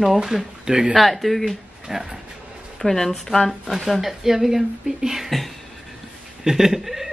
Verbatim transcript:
Snorkle. Dykke. Nej, dykke. Ja. På en anden strand, og så... Jeg, jeg vil gerne forbi.